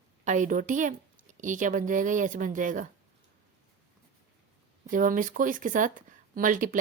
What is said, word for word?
I dot, ठीक है। ये क्या बन जाएगा, ये ऐसे बन जाएगा जब हम इसको इसके साथ मल्टीप्लाई